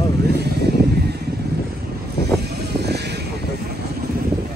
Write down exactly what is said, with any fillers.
Oh, really?